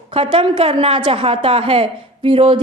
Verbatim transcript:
खत्म करना चाहता है। विरोधी